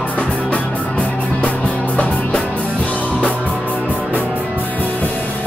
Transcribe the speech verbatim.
(no speech)